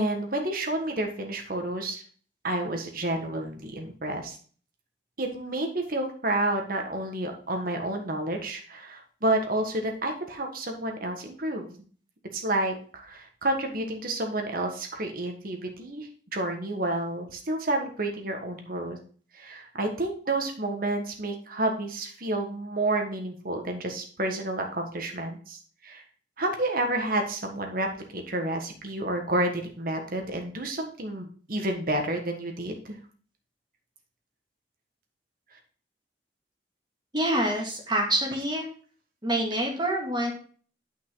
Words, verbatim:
And when they showed me their finished photos, I was genuinely impressed. It made me feel proud not only on my own knowledge, but also that I could help someone else improve. It's like contributing to someone else's creativity journey while still celebrating your own growth. I think those moments make hobbies feel more meaningful than just personal accomplishments. Have you ever had someone replicate your recipe or gardening method and do something even better than you did? Yes, actually, my neighbor once